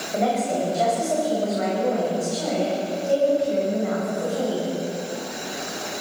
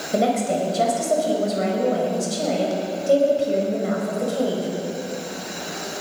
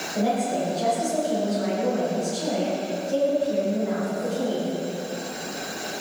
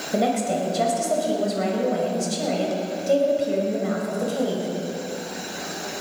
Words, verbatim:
The next day, just as the king was riding away in his chariot, David appeared in the mouth of the cave.